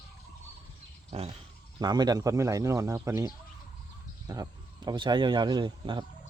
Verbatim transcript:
น้ำไม่ดันควันไม่ไหลแน่นอนนะครับคันนี้นะครับเอาไปใช้ยาวๆได้เลยนะครับ